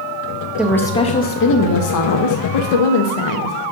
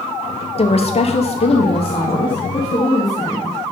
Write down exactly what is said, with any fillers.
There were special spinning wheel songs. Where's the woman's side?